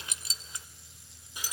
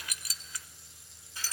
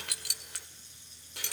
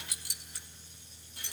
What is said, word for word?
(no speech)